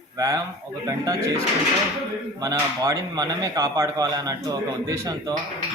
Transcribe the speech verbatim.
వ్యాయామం ఒక గంట చేసుకుంటూ మన బాడీని మనమే కాపాడుకోవాలన్నట్టు ఒక ఉద్దేశంతో